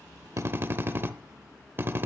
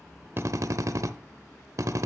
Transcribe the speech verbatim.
(no speech)